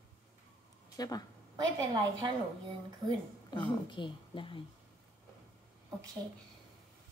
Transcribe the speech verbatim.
ใช่ปะไม่เป็นไรถ้าหนูยืนขึ้นอ๋อโอเคได้โอเค